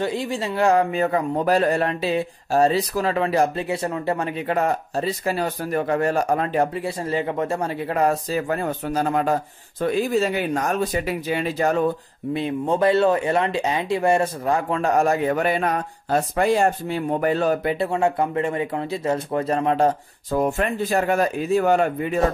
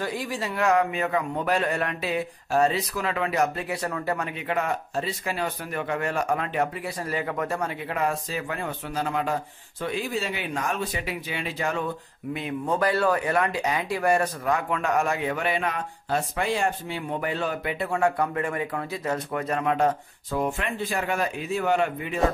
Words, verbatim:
So ఈ విధంగా మీ యొక్క మొబైల్ ఎలాంటి రిస్క్ ఉన్నటువంటి అప్లికేషన్ ఉంటే మనకి ఇక్కడ రిస్క్ అని వస్తుంది, ఒకవేళ అలాంటి అప్లికేషన్ లేకపోతే మనకి ఇక్కడ సేఫ్ అని వస్తుంది అనమాట. సో ఈ విధంగా ఈ నాలుగు సెట్టింగ్ చేయండి చాలు, మీ మొబైల్లో ఎలాంటి యాంటీవైరస్ రాకుండా అలాగే ఎవరైనా స్పై యాప్స్ మీ మొబైల్లో పెట్టకుండా కంప్లీట్ మీరు ఇక్కడ నుంచి తెలుసుకోవచ్చు అనమాట. సో ఫ్రెండ్స్ చూశారు కదా, ఇది వాళ్ళ వీడియో.